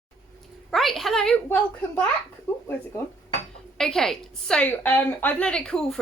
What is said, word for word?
Right, hello, welcome back. Oh, where's it gone? Okay, so um, I've let it cool for